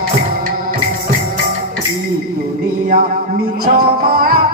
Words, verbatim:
দুনিয়া মিছ মায়া